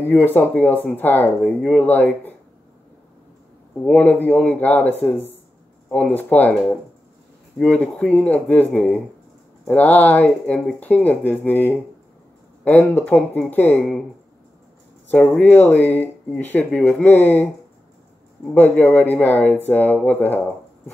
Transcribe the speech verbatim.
you were something else entirely. You were like one of the only goddesses on this planet. You were the queen of Disney. And I am the king of Disney and the Pumpkin King. So really, you should be with me, but you're already married, so what the hell.